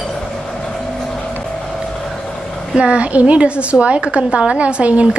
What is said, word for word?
Nah, ini udah sesuai kekentalan yang saya inginkan.